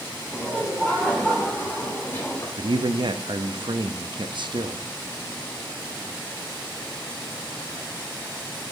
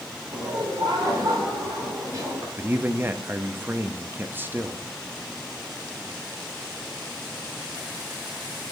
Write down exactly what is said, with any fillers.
But even yet, I refrained and kept still.